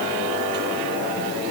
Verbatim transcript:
(no speech)